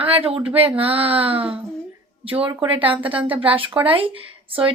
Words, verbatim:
আর উঠবে না, জোর করে টানতে টানতে ব্রাশ করাই। সো